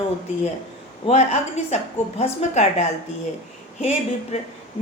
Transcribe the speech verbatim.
होती है, वह अग्नि सबको भस्म कर डालती है। हे विप्र,